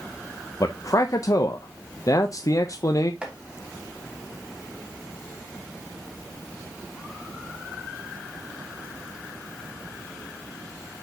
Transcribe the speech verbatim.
But Krakatoa, that's the explanation.